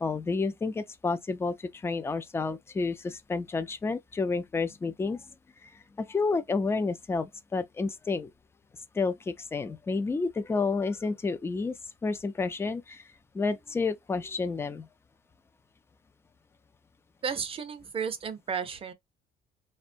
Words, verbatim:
Well, do you think it's possible to train ourselves to suspend judgment during first meetings? I feel like awareness helps, but instinct still kicks in. Maybe the goal isn't to ease first impression, but to question them. Questioning first impression